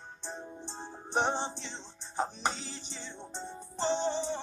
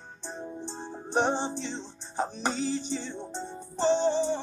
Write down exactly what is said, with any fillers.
love you, I need you. Oh.